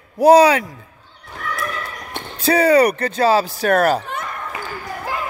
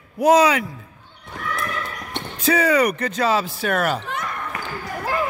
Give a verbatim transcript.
One, two. Good job, Sarah.